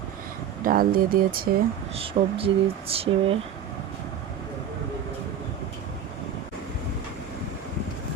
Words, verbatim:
ডাল দিয়ে দিয়েছে, সবজি দিচ্ছে।